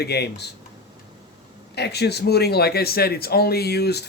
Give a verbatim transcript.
the games. Action smoothing, like I said, it's only used